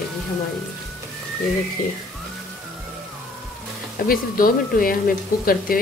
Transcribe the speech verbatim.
हमारी ये देखिए अभी सिर्फ दो मिनट हुए हैं हमें कुक करते हुए।